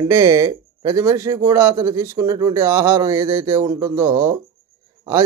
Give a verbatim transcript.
అంటే ప్రతి మనిషి కూడా అతను తీసుకున్నటువంటి ఆహారం ఏదైతే ఉంటుందో